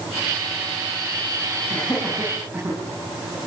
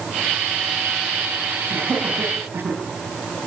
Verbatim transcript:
(no speech)